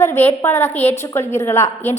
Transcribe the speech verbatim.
வேட்பாளராக ஏற்றுக்கொள்வீர்களா என்று